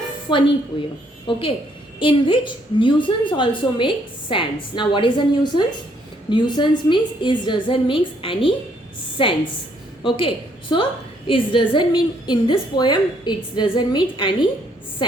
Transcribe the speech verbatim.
funny poem, okay, in which nuisance also makes sense. Now what is a nuisance? Nuisance means is doesn't make any sense, okay. So is doesn't mean in this poem, it doesn't make any sense.